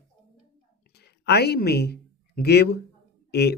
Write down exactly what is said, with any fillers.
I may give a